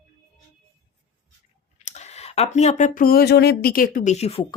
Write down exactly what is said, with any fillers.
আপনি আপনার প্রিয়জনের দিকে একটু বেশি ফোকাস